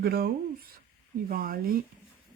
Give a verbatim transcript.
graus, i vali